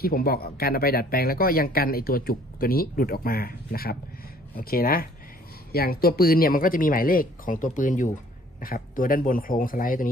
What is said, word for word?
ที่ผมบอกการเอาไปดัดแปลงแล้วก็ยังกันไอตัวจุกตัวนี้หลุดออกมานะครับโอเคนะอย่างตัวปืนเนี่ยมันก็จะมีหมายเลขของตัวปืนอยู่นะครับตัวด้านบนโครงสไลด์ตัวนี้